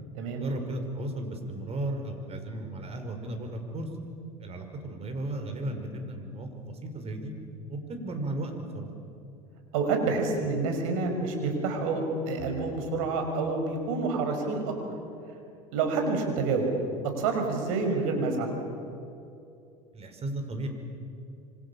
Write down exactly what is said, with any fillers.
تمام. جرّب كده تتواصل باستمرار أو تعزمهم على قهوة كده برّه الكورس، العلاقات القريبة بقى غالبًا بتبدأ من مواقف بسيطة زي دي وبتكبر مع الوقت بسرعة. أوقات باحس إن الناس هنا مش بيفتحوا آآ قلبهم بسرعة أو بيكونوا حريصين أكتر، لو حد مش متجاوب أتصرّف إزاي من غير ما أزعل؟ الإحساس ده طبيعي.